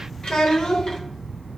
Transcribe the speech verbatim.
Mami.